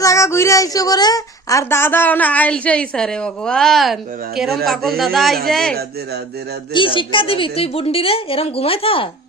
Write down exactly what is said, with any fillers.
জায়গা ঘুরে আইছে পরে আর দাদা ওনা আইলছে ইসারে ভগবান কেরম পাগল দাদা আইছে কি শিক্ষা দিবি তুই বুন্ডি রে এরম ঘুমাই থা